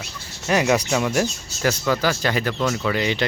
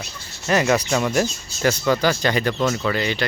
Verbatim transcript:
হ্যাঁ গাছটা আমাদের তেজপাতা চাহিদা পূরণ করে। এটা